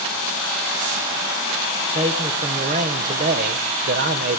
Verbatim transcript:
Save me from the rain today, that I may